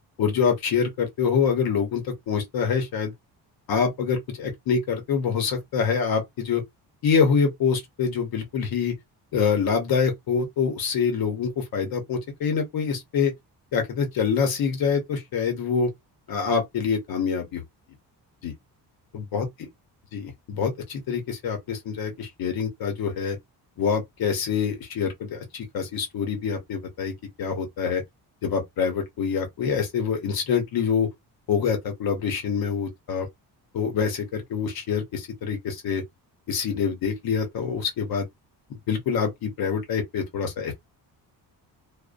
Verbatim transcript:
और जो आप शेयर करते हो अगर लोगों तक पहुँचता है, शायद आप अगर कुछ एक्ट नहीं करते हो, हो सकता है आपके जो किए हुए पोस्ट पे जो बिल्कुल ही अ, लाभदायक हो, तो उससे लोगों को फ़ायदा पहुँचे। कहीं न कोई इस पे क्या कहते हैं चलना सीख जाए, तो शायद वो अ, आपके लिए कामयाबी होगी। जी। तो बहुत ही जी, बहुत अच्छी तरीके से आपने समझाया कि शेयरिंग का जो है, वो आप कैसे शेयर करते हैं। अच्छी खासी स्टोरी भी आपने बताई कि क्या होता है, जब आप प्राइवेट कोई या कोई ऐसे वो इंसिडेंटली जो हो गया था कोलैबोरेशन में वो था, तो वैसे करके वो शेयर किसी तरीके से किसी ने देख लिया था, वो उसके बाद बिल्कुल आपकी प्राइवेट लाइफ़ पे थोड़ा-सा